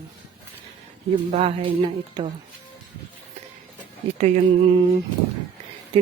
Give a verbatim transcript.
Yung bahay na ito. Ito yung